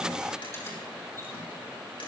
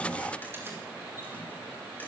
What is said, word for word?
(no speech)